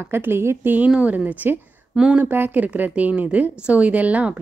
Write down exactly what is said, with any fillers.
பக்கத்துலேயே தேனும் இருந்துச்சு. மூணு பேக் இருக்கிற தேன் இது. ஸோ இதெல்லாம் அப்படி